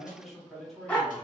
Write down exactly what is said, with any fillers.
beneficial predatory